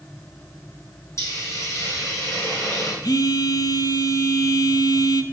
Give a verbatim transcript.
(no speech)